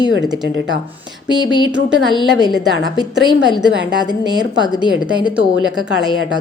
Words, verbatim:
എടുത്തിട്ടുണ്ട് കേട്ടോ. അപ്പോൾ ഈ ബീട്രൂട്ട് നല്ല വലുതാണ്, അപ്പോൾ ഇത്രയും വലുത് വേണ്ട, അതിന് നേർ പകുതി എടുത്ത് അതിൻ്റെ തോലൊക്കെ കളയാം കേട്ടോ.